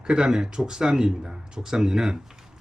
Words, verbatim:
그 다음에 족삼리입니다. 족삼리는